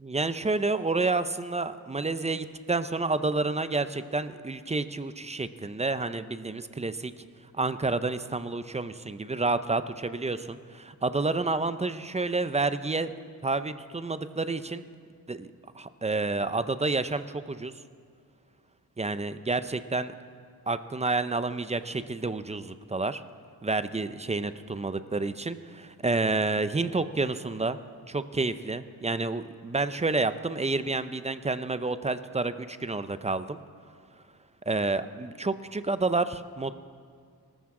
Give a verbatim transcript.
Yani şöyle oraya aslında Malezya'ya gittikten sonra adalarına gerçekten ülke içi uçuş şeklinde hani bildiğimiz klasik Ankara'dan İstanbul'a uçuyormuşsun gibi rahat rahat uçabiliyorsun. Adaların avantajı şöyle vergiye tabi tutulmadıkları için de- e, adada yaşam çok ucuz. Yani gerçekten aklın hayalini alamayacak şekilde ucuzluktalar. Vergi şeyine tutulmadıkları için. Ee, Hint Okyanusu'nda çok keyifli. Yani o- ben şöyle yaptım. Airbnb'den kendime bir otel tutarak üç gün orada kaldım. Ee, çok küçük adalar. Mod